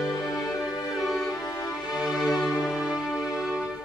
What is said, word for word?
(no speech)